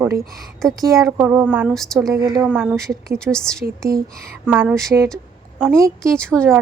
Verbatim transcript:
করি। তো কী আর করব, মানুষ চলে গেলেও মানুষের কিছু স্মৃতি, মানুষের অনেক কিছু